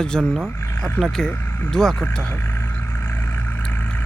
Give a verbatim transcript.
জন্য আপনাকে দোয়া করতে হবে।